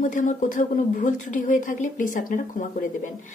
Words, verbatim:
মধ্যে আমার কোথাও কোনো ভুল ত্রুটি হয়ে থাকলে প্লিজ আপনারা ক্ষমা করে দেবেন।